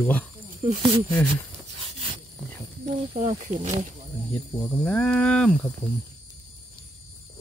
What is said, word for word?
วนี่กำลังขึ้นเลยเห็ดบัวงามครับผม